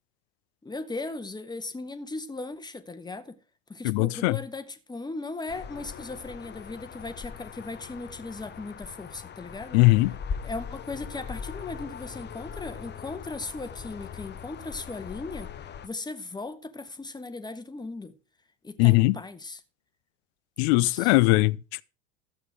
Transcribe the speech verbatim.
Meu Deus, esse menino deslancha, tá ligado? Porque, Eu tipo, boto fé. bipolaridade tipo um não é uma esquizofrenia da vida que vai te, aca- que vai te inutilizar com muita força, tá ligado? Uhum. É uma coisa que a partir do momento em que você encontra, encontra a sua química, encontra a sua linha, você volta pra funcionalidade do mundo e tá em Uhum. paz. Justo. É, velho.